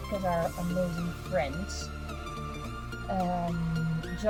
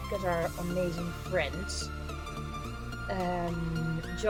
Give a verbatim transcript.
because our amazing friends. Um,